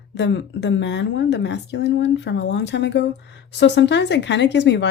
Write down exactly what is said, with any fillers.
the, the man one, the masculine one from a long time ago. So sometimes it kind of gives me vibes